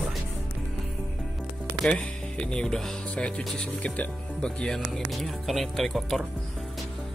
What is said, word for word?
Oke, ini udah saya cuci sedikit ya bagian ininya karena yang tadi kotor.